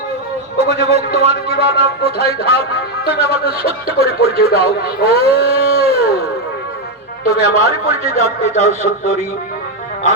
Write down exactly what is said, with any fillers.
ওগো যুবক, তোমার কি বা নাম, কোথায় ধাম? তুমি আমাকে সত্য করে পরিচয় দাও। ও তুমি আমার পরিচয় জানতে চাও সুন্দরী?